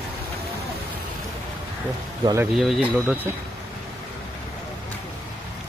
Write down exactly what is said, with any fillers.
জলে ভিজে ভিজে লোড হচ্ছে।